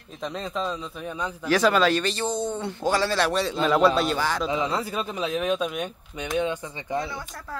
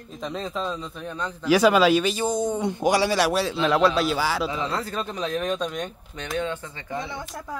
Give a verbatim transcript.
Y también está nuestra amiga Nancy. También. Y esa me la llevé yo. Ojalá me la, me la, la vuelva a llevar otra la, vez. La Nancy creo que me la llevé yo también. Me llevé hasta recarga.